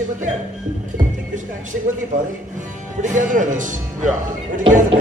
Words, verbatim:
But here, take this guy. Stick with you, buddy. We're together in this. Yeah. We're together.